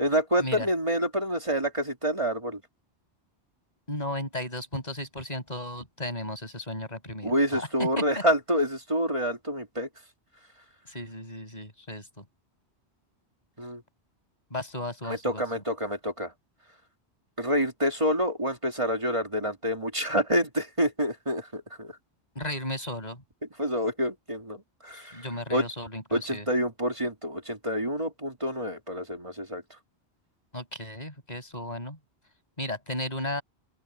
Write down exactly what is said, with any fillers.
En Aqua Mira, también melo, pero no sé de la casita del árbol. noventa y dos punto seis por ciento tenemos ese sueño reprimido. Uy, eso Ah, estuvo re alto, eso estuvo re alto, mi pex. sí, sí, sí, sí, resto. Mm, Vas tú, vas tú, Me vas tú, toca, vas me tú. toca, me toca. ¿Reírte solo o empezar a llorar delante de mucha gente? Reírme solo. Pues obvio que no. Yo me río Och- solo inclusive. ochenta y uno por ciento, ochenta y uno punto nueve para ser más exacto. Ok, ok, estuvo bueno. Mira, tener una